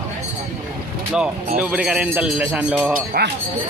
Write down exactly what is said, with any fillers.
Lo, libre ka rin dalasan lo. Ha?